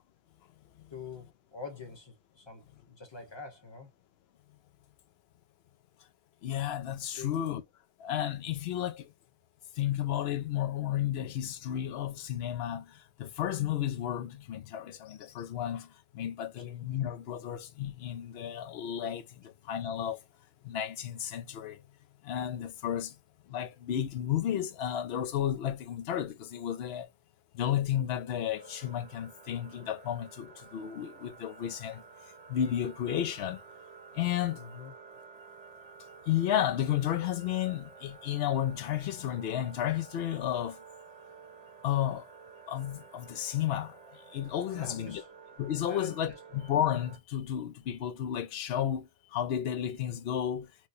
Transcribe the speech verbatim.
to audience, some just like us, you know. Yeah, that's true. And if you like think about it more, more in the history of cinema, the first movies were documentaries. I mean, the first ones made by the Lumiere brothers i- in the late, in the final of nineteenth century, and the first like big movies. Uh, there was always like documentaries because it was the the only thing that the human can think in that moment to, to do with, with the recent video creation. And Hmm. yeah, the documentary has been i- in our entire history, in the entire history of uh, of of the cinema. It always has Yeah, been. there's It's always and like there's important to, to, to people to like show how the daily things go.